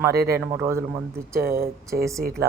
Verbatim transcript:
మరి రెండు మూడు రోజుల ముందు చే చేసి ఇట్లా